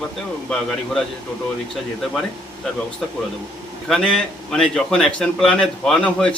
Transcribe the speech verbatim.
বা গাড়ি ঘোড়া যে টোটো রিক্সা যেতে পারে তার ব্যবস্থা করে দেবো। এখানে মানে যখন অ্যাকশন প্ল্যানে ধরানো হয়েছে